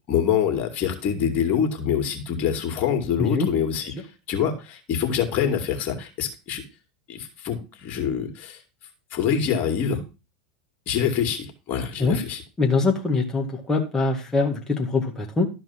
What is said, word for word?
moment la fierté d'aider l'autre, mais aussi toute la souffrance de Oui, l'autre, oui, mais bien aussi sûr. tu vois? Il faut que j'apprenne à faire ça. Est-ce que je il faut que je faudrait que j'y arrive. J'y réfléchis, voilà, j'y Ouais, réfléchis. mais dans un premier temps, pourquoi pas faire vu que tu es ton propre patron